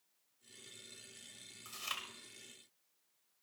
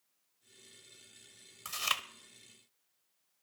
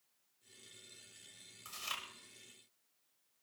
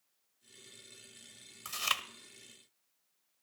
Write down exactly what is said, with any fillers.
(no speech)